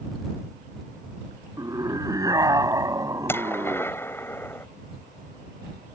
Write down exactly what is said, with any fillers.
(no speech)